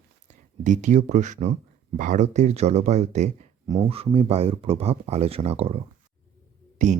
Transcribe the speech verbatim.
দ্বিতীয় প্রশ্ন, ভারতের জলবায়ুতে মৌসুমী বায়ুর প্রভাব আলোচনা করো। তিন,